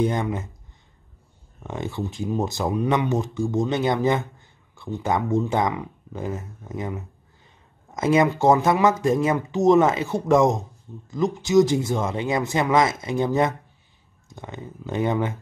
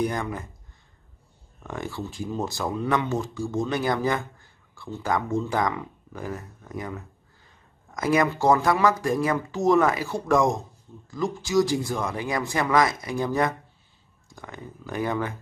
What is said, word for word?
em này. Đấy, không chín một sáu năm một tứ bốn anh em nhé. không tám bốn tám đây này anh em này. Anh em còn thắc mắc thì anh em tua lại khúc đầu lúc chưa chỉnh sửa để anh em xem lại anh em nhé. Đấy, đây anh em này.